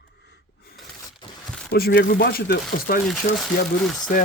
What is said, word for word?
В общем, як ви бачите, останній час я беру все